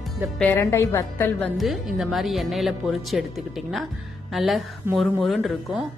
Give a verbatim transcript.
இந்த பிரண்டை வத்தல் வந்து இந்த மாதிரி எண்ணெயில பொரிச்சு எடுத்துக்கிட்டிங்கன்னா நல்லா மொறு மொறுன்னு இருக்கும்.